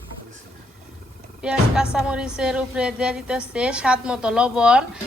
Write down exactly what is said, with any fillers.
পেঁয়াজ কাঁচামরিচের উপরে দিয়ে দিতেছে স্বাদ মতো লবণ।